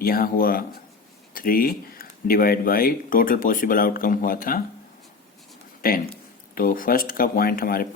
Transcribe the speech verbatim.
यहाँ हुआ three divide by total possible outcome हुआ था टेन। तो फर्स्ट का पॉइंट हमारे